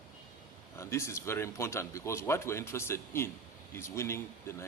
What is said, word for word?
And this is very important because what we're interested in is winning the